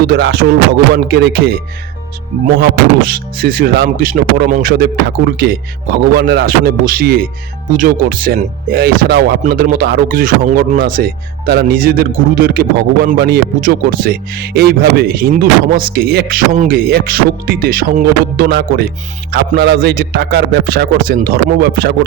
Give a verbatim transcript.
ওদের আসল ভগবানকে রেখে মহাপুরুষ শ্রী শ্রী রামকৃষ্ণ পরমহংসদেব ঠাকুরকে ভগবানের আসনে বসিয়ে পুজো করছেন। এছাড়াও আপনাদের মতো আরও কিছু সংগঠন আছে, তারা নিজেদের গুরুদেরকে ভগবান বানিয়ে পুজো করছে। এইভাবে হিন্দু সমাজকে একসঙ্গে এক শক্তিতে সঙ্গবদ্ধ না করে আপনারা যে টাকার ব্যবসা করছেন, ধর্ম ব্যবসা করছেন,